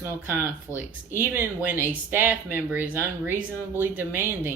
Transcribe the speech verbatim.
conflicts, even when a staff member is unreasonably demanding.